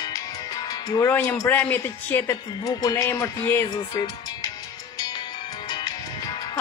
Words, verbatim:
Ju uroj një mbrëmje të qetë të bukur në emër të Jezusit.